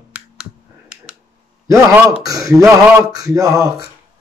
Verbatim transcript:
Ya hak, ya hak, ya hak.